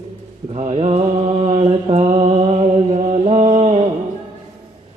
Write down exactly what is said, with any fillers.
घायाळ काळ झाला